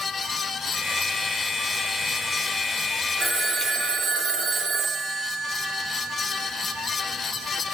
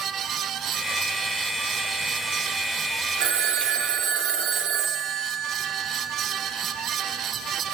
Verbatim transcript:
(no speech)